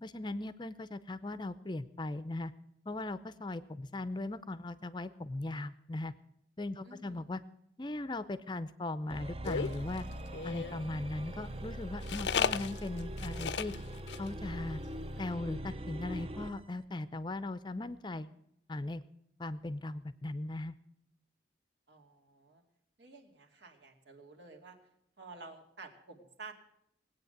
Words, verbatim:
ราะฉะนั้นเนี่ยเพื่อนก็จะทักว่าเราเปลี่ยนไปนะคะเพราะว่าเราก็ซอยผมสั้นด้วยเมื่อก่อนเราจะไว้ผมยาวนะคะเพื่อนเขาก็จะบอกว่าเอ๊ะเราไป transform มาหรือเปล่าหรือว่าอะไรประมาณนั้นก็รู้สึกว่าอ้าวก็อันนั้นเป็นอะไรที่เขาจะแซวหรือตัดสินอะไรก็แล้วแต่แต่ว่าเราจะมั่นใจอ่าในความเป็นเราแบบนั้นนะคะ อ๋อแล้วอย่างเงี้ยค่ะอยากจะรู้เลยว่าพอเราตัดผมสั้น